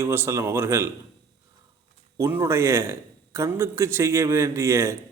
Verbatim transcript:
வஸல்லம் அவர்கள் உன்னுடைய கண்ணுக்கு செய்ய வேண்டிய